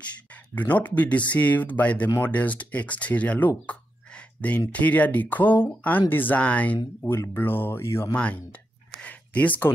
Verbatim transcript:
Do not be deceived by the modest exterior look. The interior decor and design will blow your mind. This